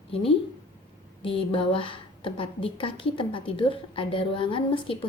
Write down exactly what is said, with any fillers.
Ini di bawah tempat di kaki tempat tidur ada ruangan, meskipun